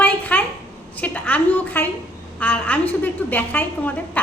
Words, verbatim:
সবাই খায়, সেটা আমিও খাই, আর আমি শুধু একটু দেখাই তোমাদের।